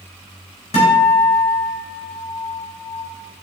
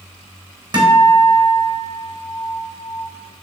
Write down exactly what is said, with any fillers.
(no speech)